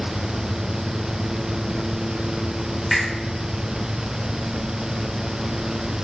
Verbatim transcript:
(no speech)